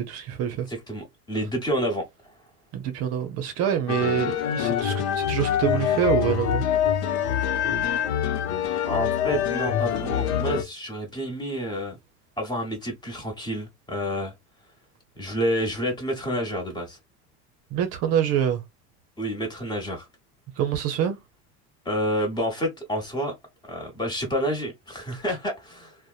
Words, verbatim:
C'est tout ce qu'il fallait faire. Exactement. Les deux pieds en avant. Les deux pieds en avant. Bah c'est carré, mais c'est toujours ce que t'as voulu faire ou rien à voir? En fait, non, pas vraiment. Moi, j'aurais bien aimé euh, avoir un métier plus tranquille. Euh, je voulais, je voulais être maître nageur de base. Maître nageur. Oui, maître nageur. Comment ça se fait? Euh, bah en fait, en soi, euh, bah je sais pas nager.